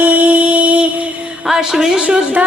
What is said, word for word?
अश्विन शुद्ध